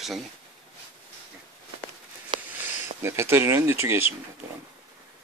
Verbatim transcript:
구성이. 네, 배터리는 이쪽에 있습니다.